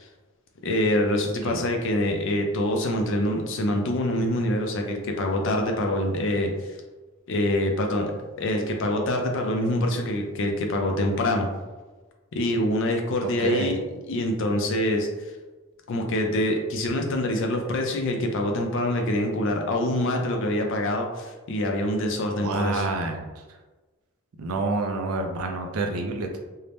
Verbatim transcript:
Eh, resulta y pasa de que eh, todo se mantuvo, se mantuvo en un mismo nivel, o sea, que el que pagó tarde pagó el, eh, eh, perdón, el que pagó tarde pagó el mismo precio que, que el que pagó temprano. Y hubo una Ok. discordia ahí y entonces como que te, quisieron estandarizar los precios y el que pagó temprano le querían cobrar aún más de lo que había pagado y había un desorden con eso. What? No, no, hermano, terrible.